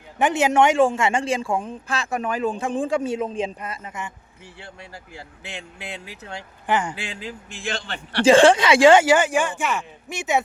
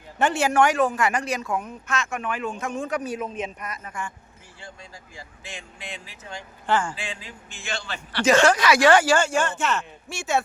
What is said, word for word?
นักเรียนน้อยลงค่ะนักเรียนของพระก็น้อยลงทางนู้นก็มีโรงเรียนพระนะคะมีเยอะไหมนักเรียนเนนเนนนี่ใช่ไหมค่ะเนนนี่มีเยอะไหมเยอะค่ะเยอะเยอะเยอะค่ะมีแต่